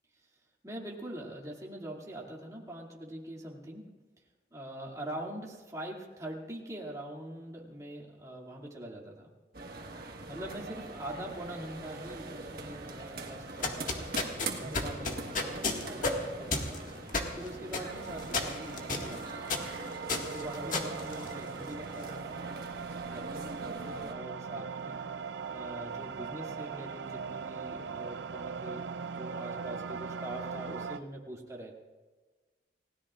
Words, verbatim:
मैं बिल्कुल अ, जैसे ही मैं जॉब से आता था ना पाँच बजे के समथिंग अ, अराउंड फ़ाइव थर्टी के अराउंड मैं अ, वहाँ पे चला जाता था। मतलब मैं सिर्फ़ आधा पौना घंटा ही अपनी अ, रेस्ट कर पाता था। उसके बाद मैं करता था। फिर उसके बाद मैं साथ में ऑफ़िस भी चला जाता था। तो वहाँ भी मैं थोड़ा सीखने भी लगता था अपने और साथ में अ, जो बिज़नेस से रिलेटेड जितनी भी और वहाँ के जो आस-पास के जो स्टाफ था उससे भी मैं पूछता रह